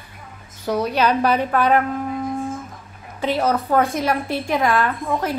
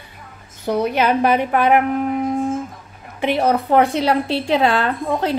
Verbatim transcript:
So yan, bali parang three or four silang titira. Okay na.